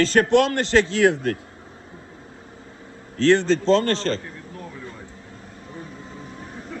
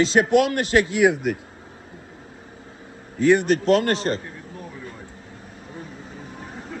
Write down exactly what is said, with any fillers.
Ти ще помниш, як їздить? Їздить, помниш як?